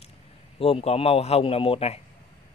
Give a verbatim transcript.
Gồm có màu hồng là một này,